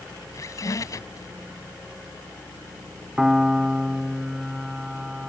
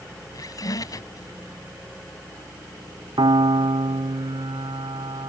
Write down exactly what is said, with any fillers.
(no speech)